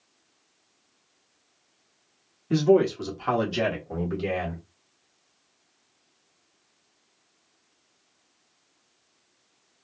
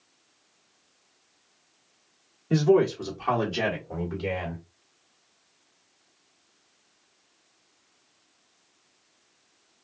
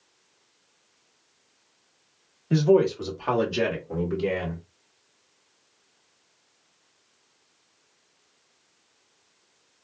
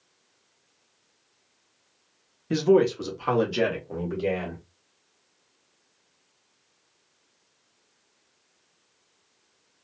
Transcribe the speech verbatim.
His voice was apologetic when he began.